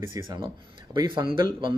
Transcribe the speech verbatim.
ഡിസീസാണ്. അപ്പോൾ ഈ ഫംഗൽ വന്നു